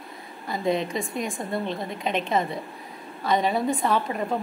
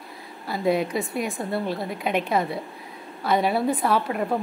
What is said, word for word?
அந்த கிறிஸ்பினஸ் வந்து உங்களுக்கு வந்து கிடைக்காது. அதனால் வந்து சாப்பிட்றப்ப